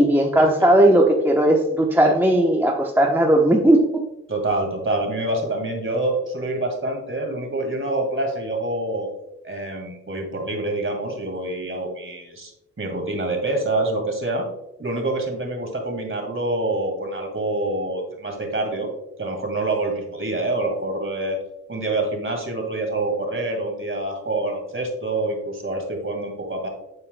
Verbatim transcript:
bien cansada y lo que quiero es ducharme y acostarme a dormir. Total, total. A mí me pasa también. Yo suelo ir bastante. ¿Eh? Lo único, yo no hago clase, yo hago, eh, voy por libre, digamos. Yo voy, hago mis, mi rutina de pesas, lo que sea. Lo único que siempre me gusta combinarlo con algo más de cardio, que a lo mejor no lo hago el mismo día, ¿eh? O a lo mejor eh, un día voy al gimnasio, el otro día salgo a correr, o un día juego baloncesto, o incluso ahora estoy jugando un poco a